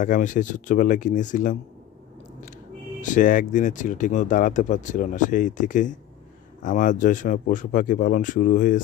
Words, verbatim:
টাকা আমি সেই ছোট্টবেলায় কিনেছিলাম। সে একদিনের ছিল, ঠিকমতো দাঁড়াতে পারছিল না। সেই থেকে আমার যে সময় পশু পাখি পালন শুরু হয়েছে